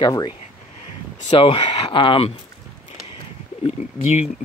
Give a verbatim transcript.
discovery. So um, you